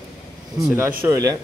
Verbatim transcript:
Mesela hmm. şöyle